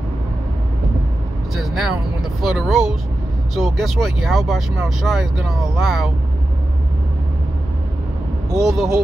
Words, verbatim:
It says now, and when the flood arose. So guess what? Yahweh B'Shem Al Shai is going to allow all the whole